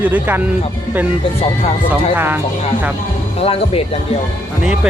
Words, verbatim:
อยู่ด้วยกันเป็นเป็นสองทางสองทางครับข้างล่างก็เบสอย่างเดียวอันนี้เป็น